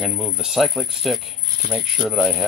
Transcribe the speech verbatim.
I'm going to move the cyclic stick to make sure that I have